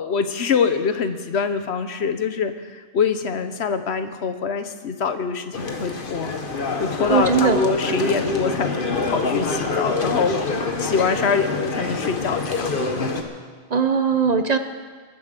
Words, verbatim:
我其实我有一个很极端的方式，就是我以前下了班以后回来洗澡这个事情我会拖，就拖到差不多十一点多才跑去洗澡，然后洗完十二点多才能睡觉这样。哦，这样